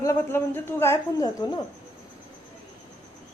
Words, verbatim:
मला मतलब म्हणजे तू गायब होऊन जातो ना.